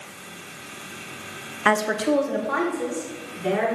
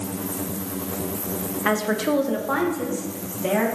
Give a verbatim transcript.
As for tools and appliances, they're